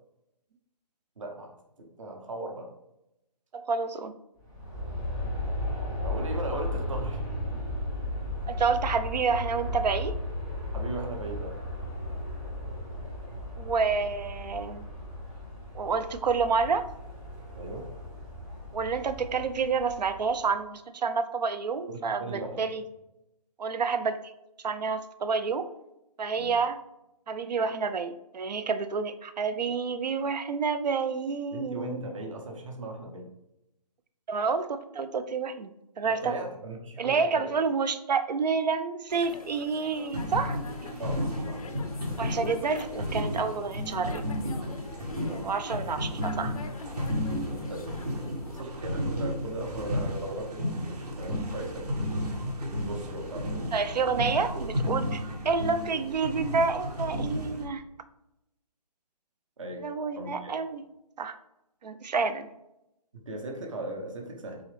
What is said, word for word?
لا هتحور بقى. طب خلاص قول. اقول ايه بقى؟ اقول انت تختاري. انت قلت حبيبي واحنا وانت بعيد. حبيبي واحنا بعيد بقى. و وقلت كل مرة. ايوه. واللي انت بتتكلم فيه ده ما سمعتهاش عن ما سمعتش عنها في طبق اليوم، فبالتالي واللي بحبك دي مش عنها في طبق اليوم، فهي حبيبي واحنا بعيد. يعني هي كانت بتقول حبيبي واحنا بعيد. انت وانت بعيد اصلا مفيش حاجه اسمها واحنا بعيد. ما قلت انت قلت لي واحنا غيرتها اللي هي كانت بتقول مشتاق للمسة ايه، صح؟ وحشة جدا، وكانت أول أغنية شهرين وعشرة من عشرة، صح؟ طيب في أغنية بتقول اللون الجديد ده إحنا لونها قوي، صح؟ اسألني. انت أسئلتك أسئلتك سهلة.